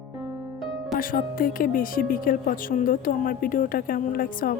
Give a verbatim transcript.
আমার সব থেকে বেশি বিকেল পছন্দ। তো আমার ভিডিওটা কেমন লাগছে